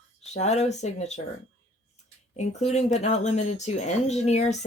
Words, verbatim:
Shadow signature, including but not limited to engineer